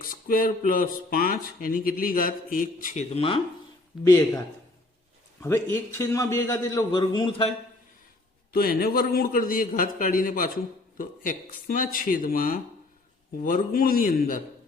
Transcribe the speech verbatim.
Square plus પાંચ એની કેટલી ઘાત? એક છેદમાં બે ઘાત. હવે એક છેદમાં બે ઘાત એટલે વર્ગમૂળ થાય, તો એને વર્ગમૂળ કરી દઈએ ઘાત કાઢીને પાછું. તો એક્સના છેદમાં વર્ગમૂળની અંદર